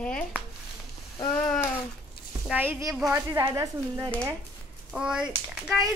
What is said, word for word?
है गाइस, ये बहुत ही ज़्यादा सुंदर है। और गाइस